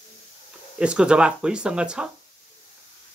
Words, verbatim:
यसको जवाफ कोहीसँग छ?